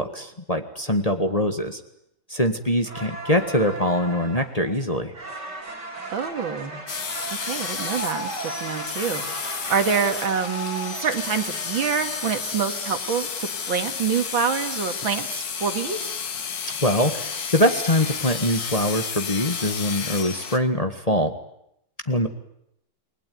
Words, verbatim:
books, like some double roses, since bees can't get to their pollen or nectar easily. Oh, okay. I didn't know that. That's good to know too. Are there um, certain times of year when it's most helpful to plant new flowers or plants for bees? Well, the best time to plant new flowers for bees is in early spring or fall, when the